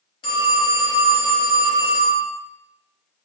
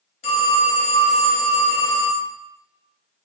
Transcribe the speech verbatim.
(no speech)